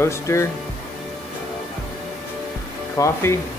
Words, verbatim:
Roaster, coffee.